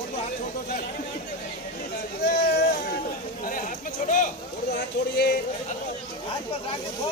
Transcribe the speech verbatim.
अरे हाथ में छोड़ो, हाथ छोड़िए।